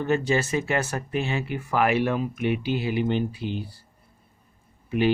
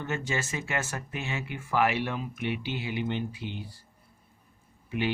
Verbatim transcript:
अगर जैसे कह सकते हैं कि फाइलम प्लेटीहेलमिन्थेस